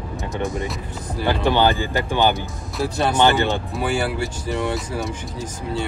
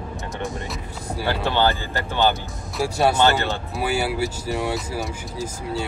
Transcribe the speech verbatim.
Jako dobrý. Jasně, tak no. to má dět, tak to má být. To je třeba má dělat. Mojí angličtinou, jak se tam všichni smějí.